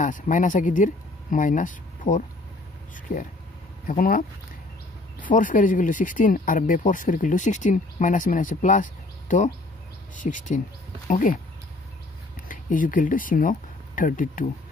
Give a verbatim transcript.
माइनासा गिदिर minus four square बेखौ नङा four square is equal to sixteen और बे four square equal to sixteen minus minus plus तो sixteen okay is equal to सिङाव thirty two